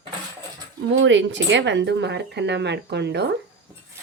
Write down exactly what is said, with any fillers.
ಮೂರು ಇಂಚಿಗೆ ಒಂದು ಮಾರ್ಕನ್ನು ಮಾಡಿಕೊಂಡು